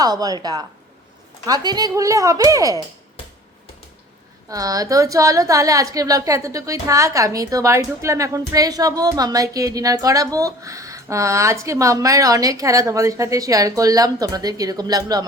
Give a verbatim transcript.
বলটা হাতে নিয়ে ঘুরলে হবে। তো চলো তাহলে আজকের ব্লগটা এতটুকুই থাক। আমি তো বাড়ি ঢুকলাম, এখন ফ্রেশ হব, মাম্মাইকে ডিনার করাবো। আজকে মাম্মার অনেক খেলা তোমাদের সাথে শেয়ার করলাম, তোমাদের কীরকম লাগলো